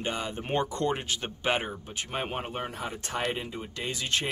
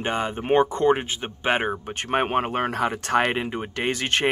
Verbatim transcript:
Uh, the more cordage the better, but you might want to learn how to tie it into a daisy chain.